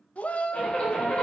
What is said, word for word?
What?